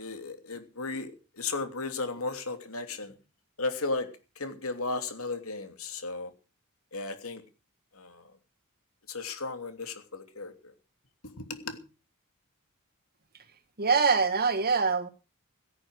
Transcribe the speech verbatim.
it it breed it sort of breeds that emotional connection that I feel like can get lost in other games. So yeah, I think uh, it's a strong rendition for the character. Yeah, no, yeah.